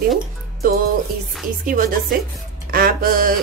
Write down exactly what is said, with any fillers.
हूँ, तो इस इसकी वजह से आप